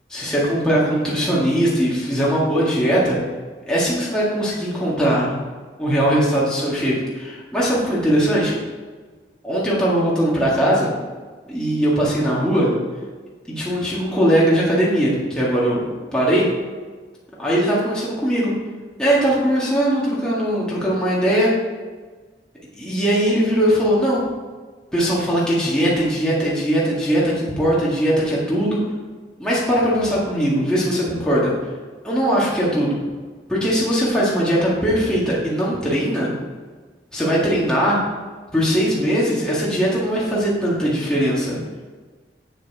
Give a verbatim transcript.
Se você acompanhar com um nutricionista e fizer uma boa dieta, é assim que você vai conseguir encontrar o real resultado do seu shape. Mas sabe o que foi interessante? Ontem eu tava voltando pra casa e eu passei na rua e tinha um antigo colega de academia, que agora eu parei. Aí ele tava conversando comigo. E aí tava conversando, trocando, trocando uma ideia. E aí ele virou e falou: não, o pessoal fala que é dieta, é dieta, é dieta, é dieta que importa, é dieta que é tudo. Mas para pra pensar comigo, vê se você concorda. Eu não acho que é tudo. Porque se você faz uma dieta perfeita e não treina, você vai treinar por seis meses, essa dieta não vai fazer tanta diferença.